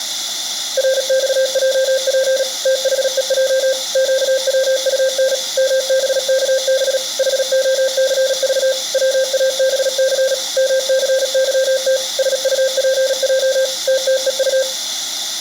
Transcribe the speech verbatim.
(no speech)